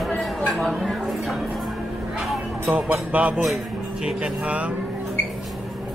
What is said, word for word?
Tokwa't baboy, chicken ham,